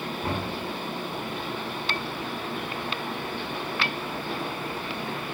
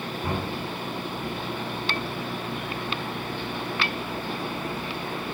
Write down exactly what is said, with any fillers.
(no speech)